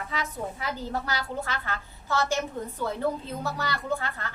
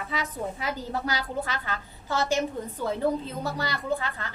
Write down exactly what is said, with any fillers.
ผ้าสวยผ้าดีมากๆคุณลูกค้าคะพอเต็มผืนสวยนุ่มผิวมากๆคุณลูกค้าคะ